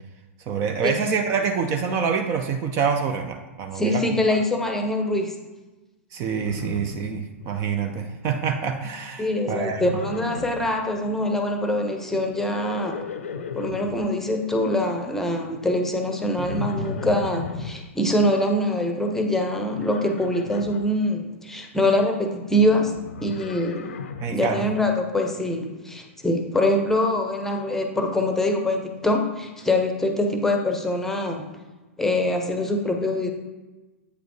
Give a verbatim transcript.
Sobre, a veces sí es verdad que escuché, esa no la vi, pero sí escuchaba sobre la, la Sí, novela sí, que como la tal. hizo María Ángel Ruiz. Sí, sí, sí, imagínate. Sí, esa, estoy Bueno, hablando de hace rato, esa novela, bueno, pero Venevisión ya, por lo menos como dices tú, la, la televisión nacional más nunca hizo novelas nuevas. Yo creo que ya lo que publican son mm, novelas repetitivas y ya tienen mexicana. rato, pues sí, sí. Por ejemplo, en las, eh, por, como te digo, pues en TikTok ya he visto este tipo de personas eh, haciendo sus propios videos